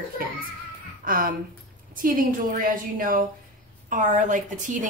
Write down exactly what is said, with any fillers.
kids. Um, teething jewelry, as you know, are like the teething